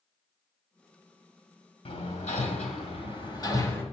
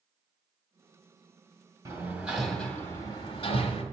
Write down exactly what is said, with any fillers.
(no speech)